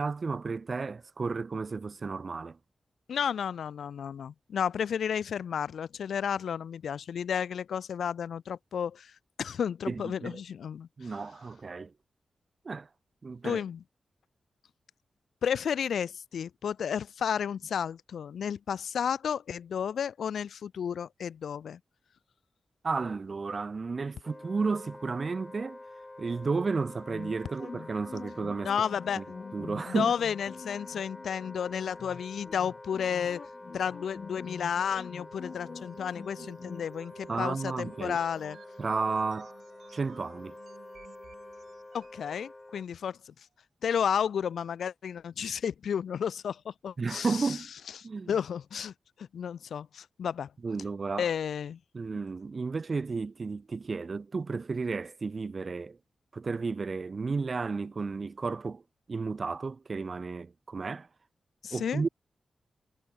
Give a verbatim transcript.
altri, ma per te scorre come se fosse normale. No, no, no, no, no, no, no, preferirei fermarlo, accelerarlo non mi piace, l'idea che le cose vadano troppo, troppo Spedito. veloci. No, No, ok. Eh, tu interessante. in- preferiresti poter fare un salto nel passato e dove o nel futuro e dove? Allora, nel futuro sicuramente, il dove non saprei dirtelo perché non so che cosa mi No, aspetta vabbè, nel futuro. dove nel senso intendo nella tua vita oppure tra due- duemila anni oppure tra cento anni, questo intendevo, in che Ah, pausa ok. temporale? Tra cento anni. Ok, quindi forse te lo auguro, ma magari non ci sei più, non lo so. No, non so, vabbè. Allora, Eh, mm, invece io ti, ti- ti chiedo, tu preferiresti vivere, poter vivere mille anni con il corpo immutato, che rimane com'è, sì? oppure